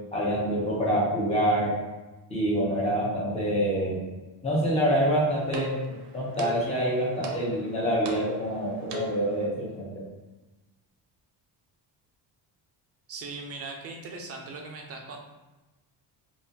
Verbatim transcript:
había tiempo para jugar y bueno, era bastante, no sé, la verdad es bastante nostalgia y bastante linda la vida como, como veo de hecho. Gente. Sí, mira qué interesante lo que me estás